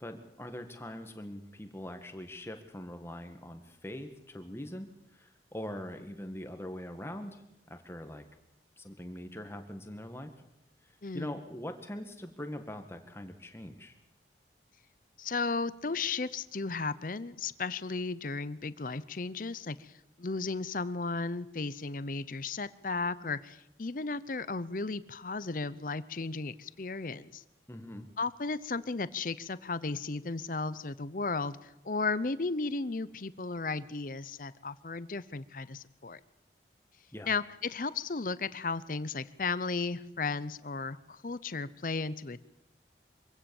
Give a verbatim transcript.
But are there times when people actually shift from relying on faith to reason, or even the other way around after like something major happens in their life? You know, Mm. what tends to bring about that kind of change? So those shifts do happen, especially during big life changes, like losing someone, facing a major setback, or even after a really positive life changing experience. Hmm. Often it's something that shakes up how they see themselves or the world, or maybe meeting new people or ideas that offer a different kind of support. Yeah. Now, it helps to look at how things like family, friends, or culture play into it